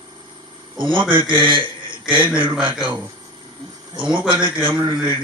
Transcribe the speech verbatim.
onwe be ke ke na-eru maka o onwe kwade ka m